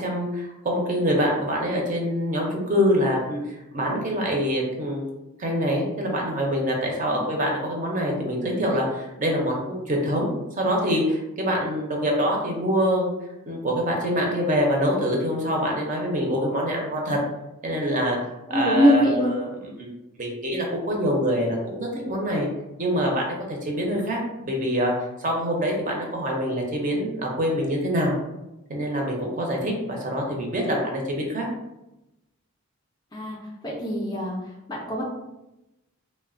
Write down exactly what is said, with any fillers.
Xem có một cái người bạn của bạn ấy ở trên nhóm chung cư là, ừm, bán cái loại, ừm, canh này ấy, thế là bạn hỏi mình là tại sao ở quê bạn lại có cái món này thì mình giới thiệu là đây là món truyền thống. Sau đó thì cái bạn đồng nghiệp đó thì mua, ừm, của cái bạn trên mạng kia về và nấu thử thì hôm sau bạn ấy nói với mình: "Ồ, cái món này ăn ngon thật." Thế nên là, Ừm, đúng hương à, vị luôn. ừm, ừm, mình nghĩ là cũng có nhiều người là cũng rất thích món này, nhưng mà bạn ấy có thể chế biến hơi khác, bởi vì, à, sau cái hôm đấy thì bạn ấy có hỏi mình là chế biến ở quê mình như thế nào. Thế nên là mình cũng có giải thích và sau đó thì mình biết là bạn ấy chế biến khác. À, vậy thì, ờ, bạn có